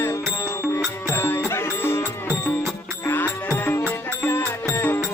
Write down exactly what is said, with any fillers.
(no speech)